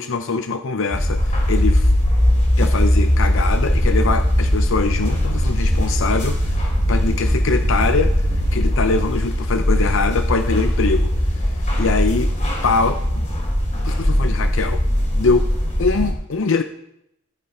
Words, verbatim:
nossa última conversa, ele quer fazer cagada e quer levar as pessoas junto, tá sendo responsável, para entender que a secretária que ele tá levando junto para fazer coisa errada pode perder o emprego. E aí, pau, por isso que eu sou fã de Raquel, deu um, um dia